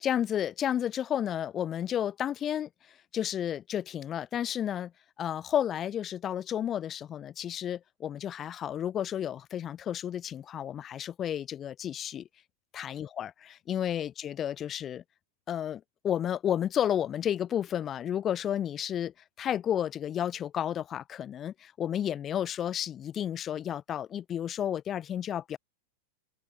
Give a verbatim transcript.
这样子这样子之后呢，我们就当天就是就停了。但是呢，呃，后来就是到了周末的时候呢，其实我们就还好，如果说有非常特殊的情况，我们还是会这个继续谈一会儿。因为觉得就是，呃，我们我们做了我们这个部分嘛，如果说你是太过这个要求高的话，可能我们也没有说是一定说要到一比如说我第二天就要表